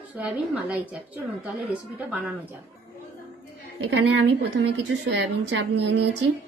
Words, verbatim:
Soybean মালাই চাপ। চলুন তাহলে রেসিপিটা বানানো যাক। এখানে আমি প্রথমে কিছু সয়াবিন চাপ নিয়ে নিয়েছি।